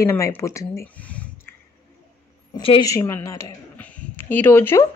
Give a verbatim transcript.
లీనమైపోతుంది. జై శ్రీమన్నారాయణ. ఈరోజు